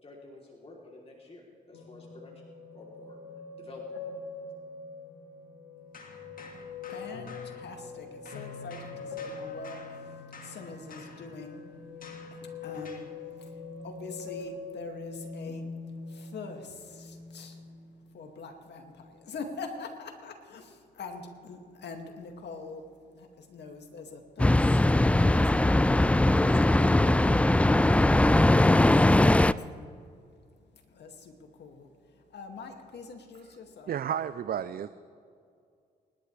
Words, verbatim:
start doing some work on it next year as far as production or, or development. Fantastic. It's so exciting to see how well Sinners is doing. Um, obviously, there is a thirst for black vampires. and, and Nicole knows there's a thirst. That's super cool. Uh, Mike, please introduce yourself. Yeah, hi, everybody.